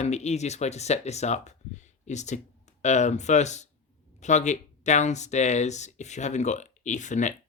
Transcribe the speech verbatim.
And the easiest way to set this up is to um, first plug it downstairs if you haven't got Ethernet